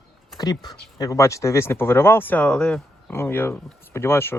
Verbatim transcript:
Кріп, як ви бачите, весь не повиривався, але ну, я сподіваюся, що